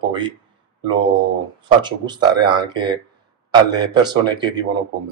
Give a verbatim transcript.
poi lo faccio gustare anche alle persone che vivono con me.